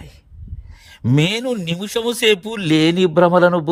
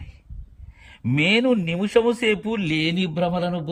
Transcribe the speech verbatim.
మేను నిమిషము సేపు లేని భ్రమలను